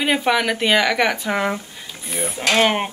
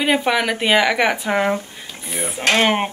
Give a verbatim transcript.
We didn't find nothing yet. I got time. Yeah. So, um,